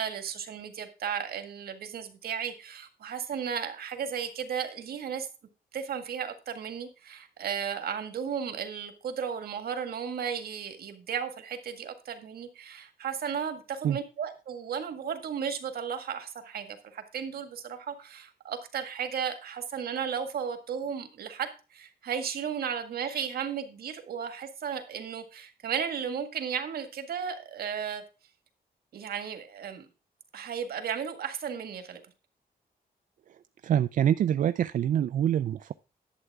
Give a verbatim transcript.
للسوشيال ميديا بتاع الbusiness بتاعي، وحاسة إن حاجة زي كده ليها ناس بتفهم فيها أكتر منّي، آآ عندهم القدرة والمهارة إن هم ي يبدعوا في الحتّة دي أكتر منّي، حاسة إنها بتاخد إمم. منّي وقت وأنا برضه مش باطلّعها أحسن حاجة، فالحاجتين دول بصراحة أكتر حاجة حاسة إن أنا لو فوّضتهم لحد هيشيلوا من على دماغي هَم كبير، وحاسة إنه كمان اللي ممكن يعمل كده آآ يعني آمم هيبقى بيعمله أحسن منّي غالبًا. فاهمِك، يعني أنتِ دلوقتي خلّينا نقول المف